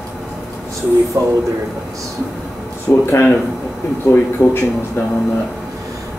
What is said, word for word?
So we followed their advice. So what kind of employee coaching was done on that?